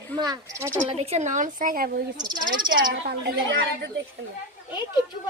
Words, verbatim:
মা তাহলে দেখছেন নন সাই খাবো কিছু আচ্ছা তাহলে দেখছেন এই কিছু